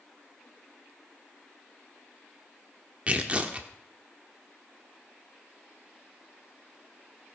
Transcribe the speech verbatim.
(no speech)